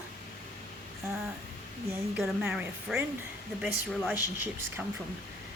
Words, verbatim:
uh, you know, you've got to marry a friend. The best relationships come from